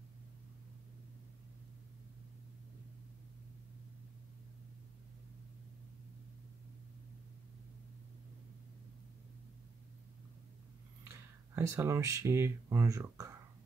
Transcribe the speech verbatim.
Hai să luăm și un joc.